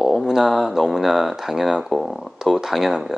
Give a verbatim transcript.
너무나 너무나 당연하고 더욱 당연합니다.